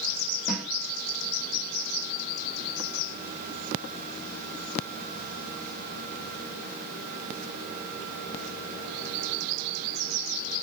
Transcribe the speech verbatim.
(no speech)